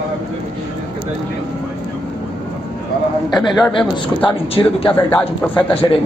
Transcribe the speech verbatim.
É melhor mesmo escutar a mentira do que a verdade, o profeta Jeremias.